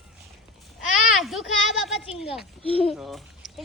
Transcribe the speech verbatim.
આ દુખા બાપા ચિંગમ